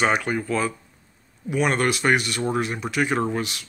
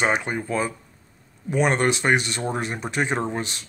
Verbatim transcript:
exactly what one of those phase disorders in particular was